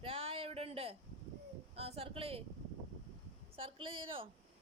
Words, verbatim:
രാ എവിടെ ഉണ്ട്? ആ സർക്കിള് സർക്കിള് ചെയ്തോ?